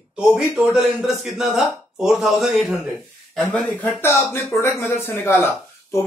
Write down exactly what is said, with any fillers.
तो भी total interest कितना था four thousand eight hundred. And when इकट्ठा आपने प्रोडक्ट मेथड से निकाला तो